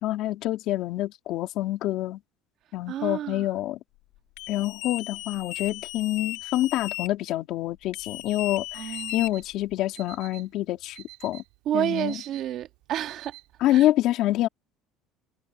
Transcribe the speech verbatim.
然后还有周杰伦的国风歌，然后还啊，有，然后的话，我觉得听方大同的比较多最近，因为我因为哦，我其实比较喜欢 R and B 的曲风，我也然后是。啊，你也比较喜欢听